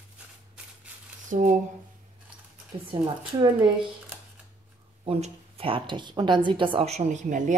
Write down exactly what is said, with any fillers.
So, bisschen natürlich und fertig. Und dann sieht das auch schon nicht mehr leer